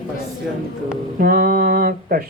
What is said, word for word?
पश्यन्तु। तस्